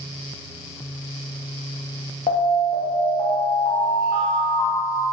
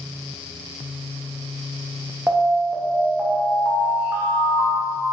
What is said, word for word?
(no speech)